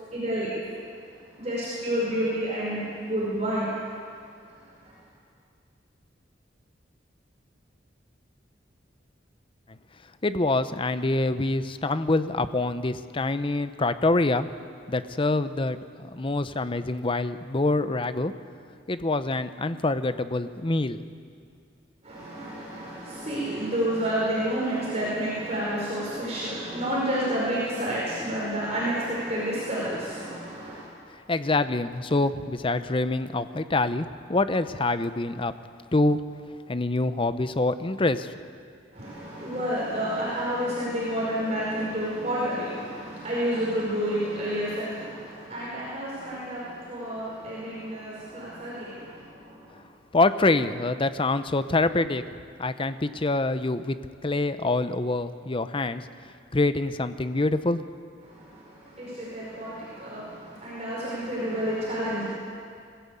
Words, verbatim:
idyllic, just pure beauty and good wine. It was, and uh, we stumbled upon this tiny trattoria that served the most amazing wild boar ragu. It was an unforgettable meal. See, those are the moments that make travel so special. Not just the big sights, but the unexpected discoveries. Exactly. So, besides dreaming of Italy, what else have you been up to? Any new hobbies or interests? Well, uh, I have recently gotten back into pottery. I used to do it uh, years ago, and I have signed up for a beginner's class again. Pottery, uh, that sounds so therapeutic. I can picture you with clay all over your hands, creating something beautiful. It's a therapeutic uh, and also incredibly challenging.